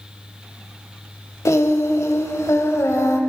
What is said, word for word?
(no speech)